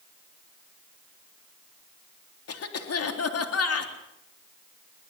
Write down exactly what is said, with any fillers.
(no speech)